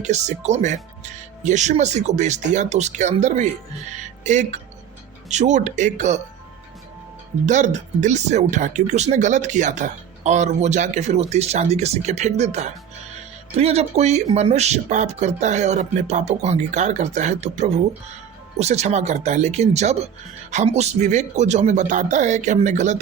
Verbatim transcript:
के सिक्कों में यीशु मसीह को बेच दिया तो उसके अंदर भी एक चोट, एक दर्द दिल से उठा, क्योंकि उसने गलत किया था और वो जाके फिर वो तीस चांदी के सिक्के फेंक देता है। प्रिय, जब कोई मनुष्य पाप करता है और अपने पापों को अंगीकार करता है तो प्रभु उसे क्षमा करता है, लेकिन जब हम उस विवेक को जो हमें बताता है कि हमने गलत